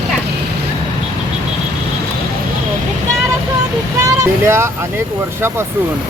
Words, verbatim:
गेल्या अनेक वर्षापासून